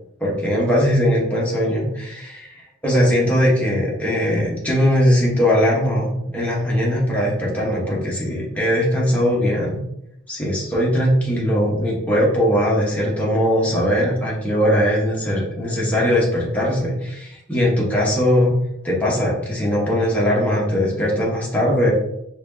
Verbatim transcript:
¿Por qué énfasis en el buen sueño? O sea, siento de que eh, yo no necesito alarma en las mañanas para despertarme, porque si he descansado bien, si estoy tranquilo, mi cuerpo va de cierto modo saber a qué hora es neces- necesario despertarse. Y en tu caso, te pasa que si no pones alarma, te despiertas más tarde.